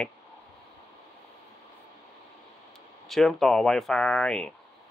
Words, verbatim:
เชื่อมต่อ Wi-Fi